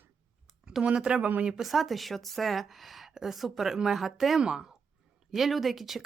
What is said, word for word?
Тому не треба мені писати, що це супер-мега тема. Є люди, які чекають